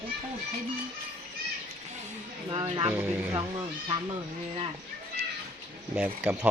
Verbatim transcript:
มาเวลาผมเป็นสองหมื่นสามหมื่นนี่ได้แบบกระเพาะ